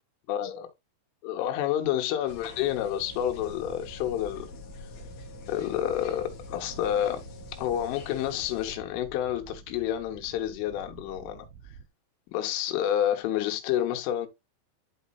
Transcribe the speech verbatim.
احنا برضه نشتغل بايدينا، بس برضه الشغل ال... ال... اصل هو ممكن ناس مش يمكن انا تفكيري انا مثالي زيادة عن اللزوم انا، بس آه، في الماجستير مثلا